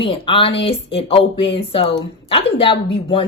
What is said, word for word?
being honest and open. So I think that would be one